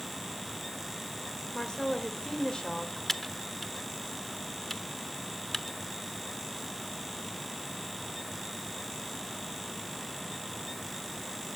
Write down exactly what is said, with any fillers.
Marcella has seen the shelf.